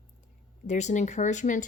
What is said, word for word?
There's an encouragement